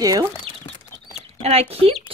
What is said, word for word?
do. And I keep